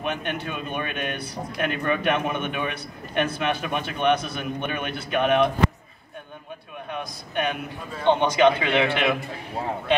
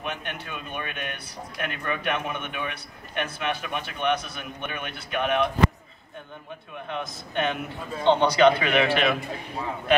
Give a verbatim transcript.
Went into a Glory Days and he broke down one of the doors and smashed a bunch of glasses and literally just got out, and then went to a house and almost got through there too.